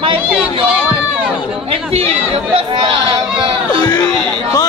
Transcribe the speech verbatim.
Ma è video, è video, è video,